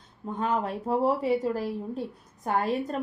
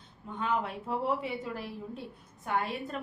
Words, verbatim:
మహావైభవోపేతుడై ఉండి సాయంత్రం